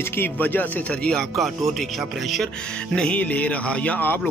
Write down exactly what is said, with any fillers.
इसकी वजह से सर जी आपका ऑटो रिक्शा प्रेशर नहीं ले रहा, या आप लोग